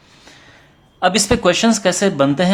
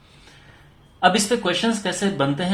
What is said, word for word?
अब इस पे क्वेश्चंस कैसे बनते हैं